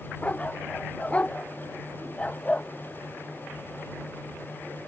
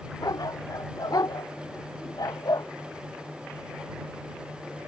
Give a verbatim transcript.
(no speech)